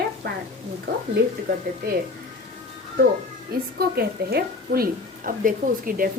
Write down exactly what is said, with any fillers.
पानी को लिफ्ट कर देते हैं। तो इसको कहते हैं पुली। अब देखो उसकी डेफिनेशन